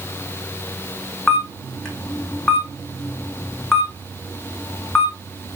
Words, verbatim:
(no speech)